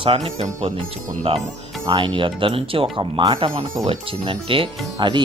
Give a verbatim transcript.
విశ్వాసాన్ని పెంపొందించుకుందాము. ఆయన యొద్ద నుంచి ఒక మాట మనకు వచ్చిందంటే అది